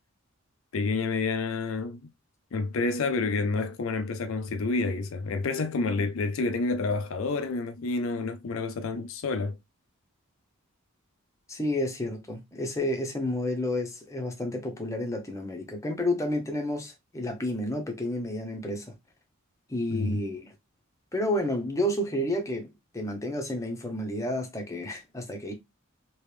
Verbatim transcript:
Pequeña, mediana empresa, pero que no es como una empresa constituida, quizás. Empresas como el, el hecho de que tenga trabajadores, me imagino, no es como una cosa tan sola. Sí, es cierto. Ese, ese modelo es, es bastante popular en Latinoamérica. Acá en Perú también tenemos la pyme, ¿no? Pequeña y mediana empresa. Mm. Y, pero bueno, yo sugeriría que te mantengas en la informalidad hasta que, hasta que